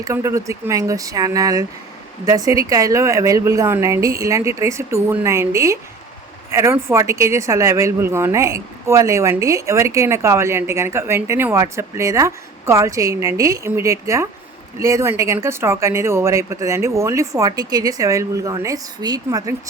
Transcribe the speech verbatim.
Welcome to Ruthik mangoes channel. దసరికాయలో అవైలబుల్గా ఉన్నాయండి. ఇలాంటి ట్రేస్ టూ ఉన్నాయండి. అరౌండ్ ఫార్టీ కేజెస్ అలా అవైలబుల్గా ఉన్నాయి, ఎక్కువ లేవండి. ఎవరికైనా కావాలి అంటే కనుక వెంటనే వాట్సాప్ లేదా కాల్ చేయండి ఇమీడియట్గా. లేదు అంటే కనుక స్టాక్ అనేది ఓవర్ అయిపోతుందండి. ఓన్లీ ఫార్టీ కేజెస్ అవైలబుల్గా ఉన్నాయి. స్వీట్ మాత్రం